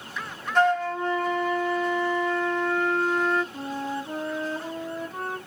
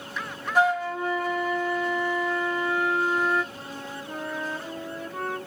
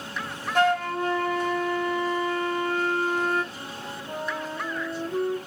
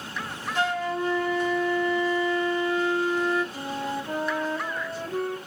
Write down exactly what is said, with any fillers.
(no speech)